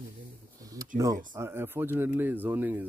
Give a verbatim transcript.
No, unfortunately, zoning is